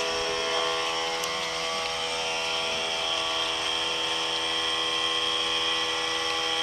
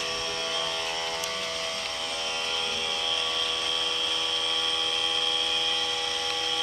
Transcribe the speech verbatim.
(no speech)